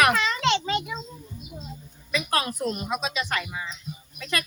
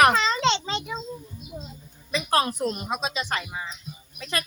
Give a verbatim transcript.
เด็กไม่ต้องเป็นกล่องสุ่มเขาก็จะใส่มาไม่ใช่